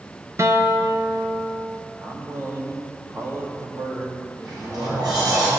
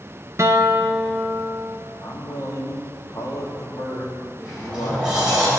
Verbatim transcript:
I'm willing to follow the bird if you are.